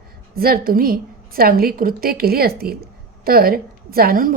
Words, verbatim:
जर तुम्ही चांगली कृत्ये केली असतील तर जाणून